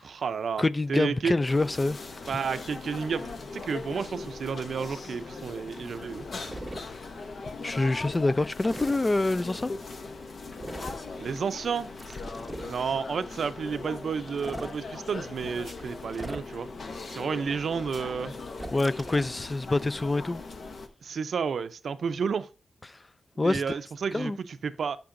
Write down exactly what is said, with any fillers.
Oh là là. Cunningham, quel joueur sérieux? Bah, Cunningham, tu sais que pour moi, je pense que c'est l'un des meilleurs joueurs que les Pistons aient jamais eu. Je, je suis assez d'accord. Tu connais un peu le, les anciens? Les anciens? Non, en fait, ça s'appelait les Bad Boys, euh, Bad Boys Pistons, mais je connais pas les noms, tu vois. C'est vraiment une légende. Euh... Ouais, comme quoi ils se, se battaient souvent et tout. C'est ça, ouais. C'était un peu violent. Ouais, c'est euh, pour ça que du coup, tu fais pas